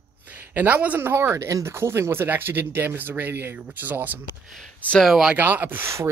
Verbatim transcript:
And that wasn't hard. And the cool thing was it actually didn't damage the radiator, which is awesome. So I got a pretty